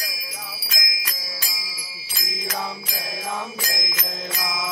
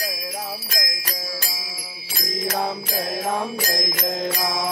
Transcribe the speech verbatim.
Jai Ram, Jai Ram, Jai Ram, Jai Ram, Jai Ram.